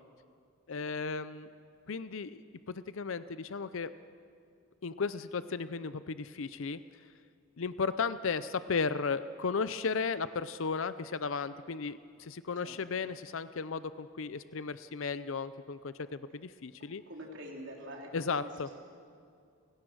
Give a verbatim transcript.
Ehm, quindi ipoteticamente diciamo che in queste situazioni quindi un po' più difficili, l'importante è saper conoscere la persona che si ha davanti, quindi se si conosce bene si sa anche il modo con cui esprimersi meglio anche con concetti un po' più difficili. Come prenderla, ecco, questo. Esatto.